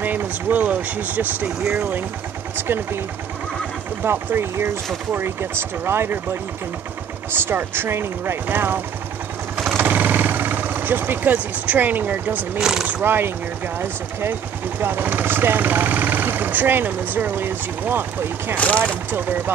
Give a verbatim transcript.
Her name is Willow. She's just a yearling. It's going to be about three years before he gets to ride her, but he can start training right now. Just because he's training her doesn't mean he's riding her, guys, okay? You've got to understand that. You can train them as early as you want, but you can't ride them until they're about